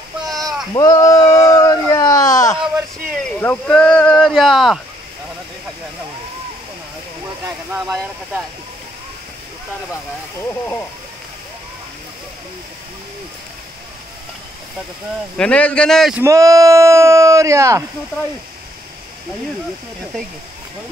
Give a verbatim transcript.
मोरया लवकर या. काय करणार माझ्याकडे कसा आहे उतार बघा. हो गणेश गणेश मोरया.